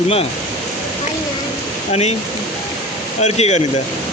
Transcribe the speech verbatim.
मा अनि अरू के गर्ने त?